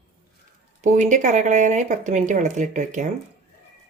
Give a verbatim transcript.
പൂവിൻ്റെ കറ കളയാനായി പത്ത് മിനിറ്റ് വെള്ളത്തിലിട്ട് വയ്ക്കാം.